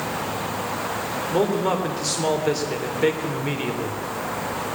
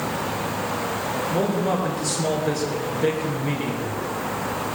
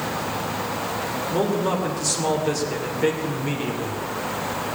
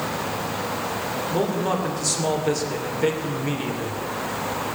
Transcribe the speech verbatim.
Mold them up into small biscuit and bake them immediately.